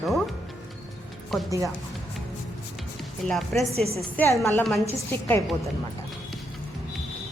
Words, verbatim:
కొద్దిగా ఇలా ప్రెస్ చేసేస్తే అది మళ్ళీ మంచి స్టిక్ అయిపోతుంది అన్నమాట.